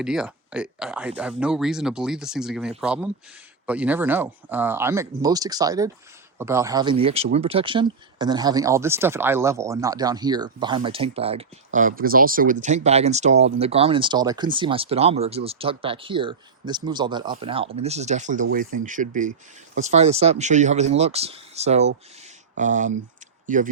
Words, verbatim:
idea. I, I, I have no reason to believe this thing's gonna give me a problem, but you never know. Uh, I'm most excited about having the extra wind protection and then having all this stuff at eye level and not down here behind my tank bag. Uh, because also with the tank bag installed and the Garmin installed, I couldn't see my speedometer because it was tucked back here. And this moves all that up and out. I mean, this is definitely the way things should be. Let's fire this up and show you how everything looks. So um, you have